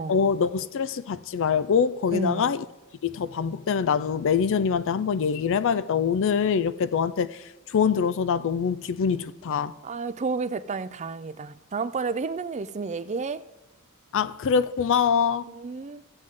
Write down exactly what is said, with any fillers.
어, 너무 스트레스 받지 말고 거기다가 이 음. 일이 더 반복되면 나도 매니저님한테 한번 얘기를 해봐야겠다. 오늘 이렇게 너한테 조언 들어서 나 너무 기분이 좋다. 아, 도움이 됐다니 다행이다. 다음번에도 힘든 일 있으면 얘기해. 아, 그래, 고마워. 음.